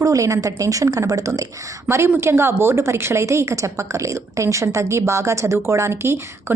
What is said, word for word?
ఎప్పుడూ లేనంత టెన్షన్ కనబడుతుంది. మరీ ముఖ్యంగా బోర్డు పరీక్షలైతే ఇక చెప్పక్కర్లేదు. టెన్షన్ తగ్గి బాగా చదువుకోవడానికి